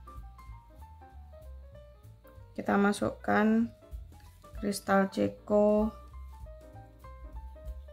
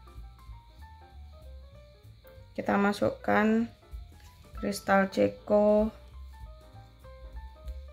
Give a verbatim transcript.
Kita masukkan kristal ceko